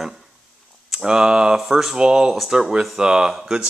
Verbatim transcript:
Uh, first of all, I'll start with uh, good